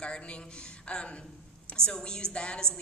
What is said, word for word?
gardening. Um, so we use that as a